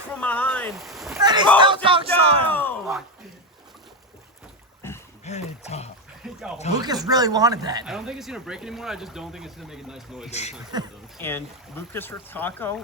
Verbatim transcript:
from behind. And he still talks down. Hey, top. Yo, Lucas really wanted that. I don't think it's gonna break anymore. I just don't think it's gonna make a nice noise every time it does. And Lucas Rataco